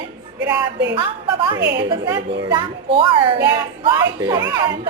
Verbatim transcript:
Grabe. Ang babae, ito set exam four. Yes, like ten.